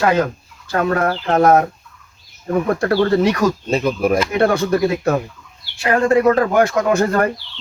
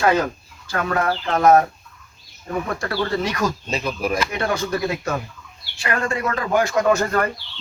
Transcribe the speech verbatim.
Ion, চামড়া, colour এবং প্রত্যেকটা গরুতে নিখুঁত নিখুঁত গরু, এটা দর্শকদেরকে দেখতে হবে। শাহ আল জাতের এই গরুটার বয়স কত মাস হয়েছে ভাই?